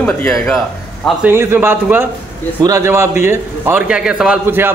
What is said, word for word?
बतियाएगा। आपसे इंग्लिश में बात हुआ, पूरा जवाब दिए। और क्या क्या सवाल पूछे आप?